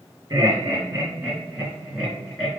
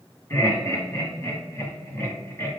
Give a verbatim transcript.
(no speech)